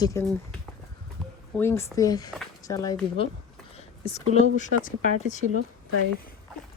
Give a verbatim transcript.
Chicken wings দিয়ে চালাই দিব। স্কুলেও অবশ্য আজকে পার্টি ছিল, তাই